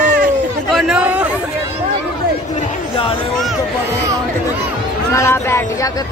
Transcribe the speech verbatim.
यार और तो बड़ा बैठ जा।